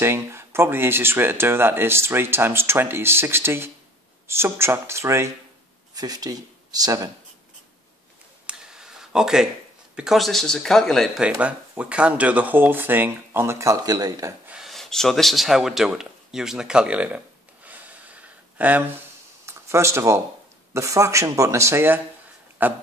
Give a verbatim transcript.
Probably the easiest way to do that is three times twenty is sixty, subtract three, fifty-seven. Okay, because this is a calculate paper, we can do the whole thing on the calculator. So this is how we do it, using the calculator. Um, first of all, the fraction button is here.